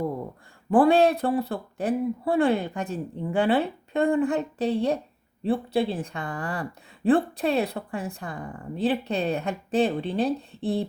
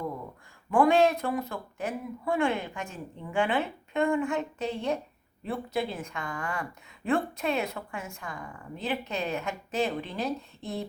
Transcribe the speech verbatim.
몸에 종속된 혼을 가진 인간을 표현할 때에 육적인 삶, 육체에 속한 삶, 이렇게 할 때 우리는 이